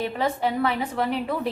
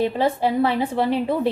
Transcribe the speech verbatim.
A plus N minus one into D